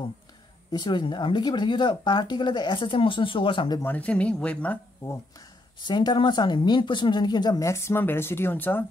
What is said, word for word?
यसो हामीले के भन्छ यो त पार्टिकलले त एसएचएम मोसन सो गर्छ हामीले भनेको थियौँ नि वेबमा हो सेन्टरमा छ भने मेन पोजिसनमा चाहिँ के हुन्छ म्याक्सिमम भेलोसिटी हुन्छ